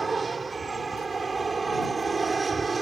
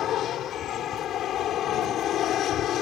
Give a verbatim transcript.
(no speech)